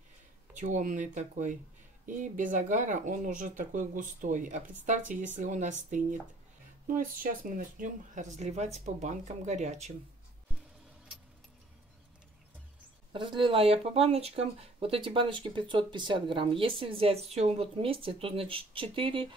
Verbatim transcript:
темный такой. И без агара он уже такой густой. А представьте, если он остынет. Ну а сейчас мы начнем разливать по банкам горячим. Разлила я по баночкам. Вот эти баночки пятьсот пятьдесят грамм. Если взять все вот вместе, то значит четыре